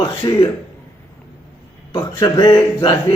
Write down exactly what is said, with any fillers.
पक्षीय पक्षभेद जाती